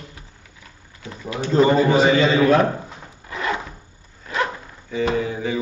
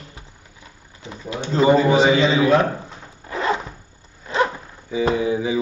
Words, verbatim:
¿Cómo sería el lugar? Eh, del